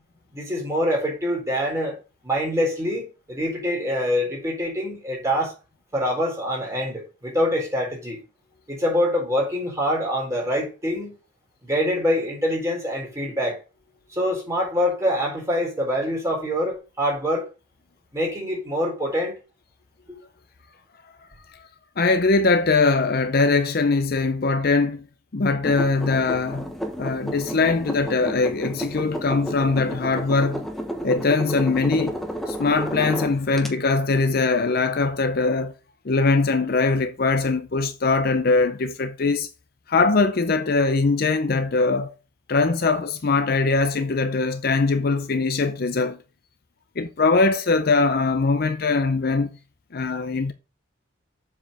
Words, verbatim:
This is more effective than uh, mindlessly repeated, uh, repeating a task for hours on end without a strategy. It's about working hard on the right thing, guided by intelligence and feedback. So, smart work amplifies the values of your hard work, making it more potent. I agree that uh, uh, direction is uh, important, but uh, the uh, disline to that uh, e- execute come from that hard work, ethics, and many smart plans and fail because there is a lack of that uh, relevance and drive requires and push thought and uh, difficulties. Hard work is that uh, engine that uh, turns up smart ideas into that uh, tangible finished result. It provides uh, the uh, moment and when uh,